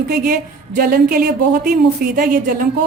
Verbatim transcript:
क्योंकि ये जलन के लिए बहुत ही मुफीद है। ये जलन को